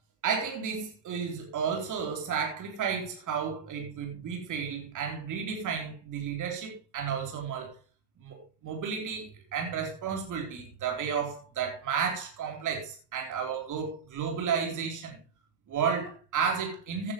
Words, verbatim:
I think this is also sacrifice how it would be failed and redefine the leadership and also mul- mo- mobility and responsibility the way of that match complex and our go- globalization world as it in